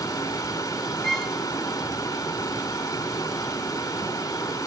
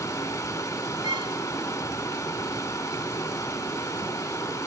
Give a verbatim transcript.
(no speech)